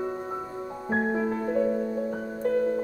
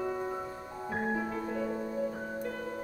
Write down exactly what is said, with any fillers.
(no speech)